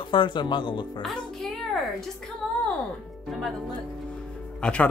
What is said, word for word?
First or am I gonna look first? I don't care. Just come on. I'm about to look. I tried